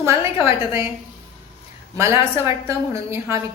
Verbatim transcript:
तुम्हाला नाही का वाटत आहे? मला असं वाटतं म्हणून मी हा